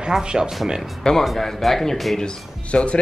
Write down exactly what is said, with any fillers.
half shelves come in. Come on guys, back in your cages. So today